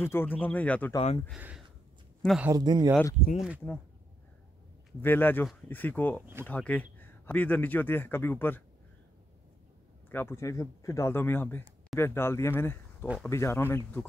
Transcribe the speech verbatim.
तोड़ दूंगा मैं या तो टांग ना। हर दिन यार कौन इतना वेला जो इसी को उठा के अभी इधर नीचे होती है कभी ऊपर, क्या पूछें। फिर फिर डाल दो मैं यहाँ पे डाल दिया मैंने, तो अभी जा रहा हूँ मैं दुकान।